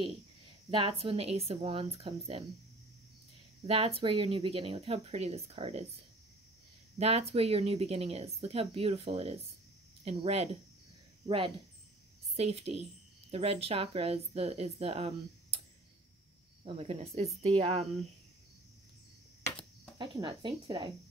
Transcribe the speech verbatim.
That's when the Ace of Wands comes in. That's where your new beginning. Look how pretty this card is. That's where your new beginning is. Look how beautiful it is. And red. Red. Safety. The red chakra is the, is the, um, oh my goodness, is the, um, I cannot think today.